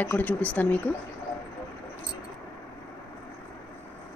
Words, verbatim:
కూడా చూపిస్తాను మీకు.